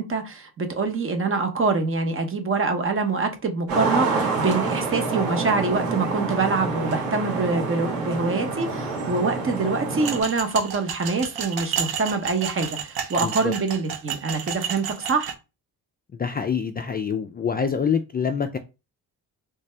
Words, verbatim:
أنت بتقول لي إن أنا أقارن، يعني أجيب ورقة وقلم وأكتب مقارنة بين إحساسي ومشاعري وقت ما كنت بالعب وباهتم ب بر بهواياتي، ووقت دلوقتي وأنا فاقدة الحماس ومش مهتمة بأي حاجة، وأقارن بين بالضبط. الاتنين، أنا كده فهمتك صح؟ ده حقيقي، ده حقيقي، و وعايز أقول لِك لمّا ك